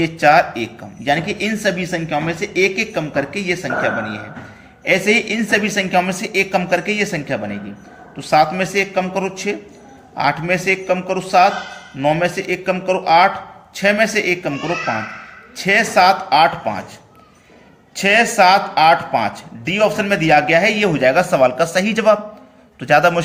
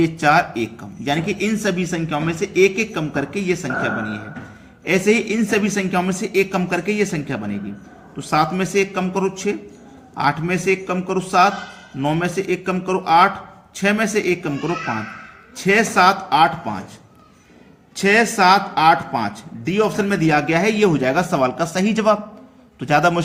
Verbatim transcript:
ये चार एक कम, यानी कि इन सभी संख्याओं में से एक एक कम करके ये संख्या बनी है। ऐसे ही इन सभी संख्याओं में से एक कम करके ये संख्या बनेगी। तो सात में से एक कम करो छः, आठ में से एक कम करो सात, नौ में से एक कम करो आठ, छः में से एक कम करो पाँच। छः सात आठ पाँच, छः सात आठ पाँच डी ऑप्शन में दिया गया है, ये हो जाएगा सवाल का सही जवाब। तो ज़्यादा